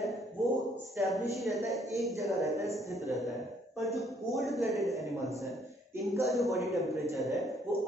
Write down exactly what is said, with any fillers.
वो स्टैब्लिश ही रहता है, एक जगह रहता है, स्थित रहता है। पर जो कोल्ड ब्लडेड एनिमल्स हैं इनका जो बॉडी टेम्परेचर है वो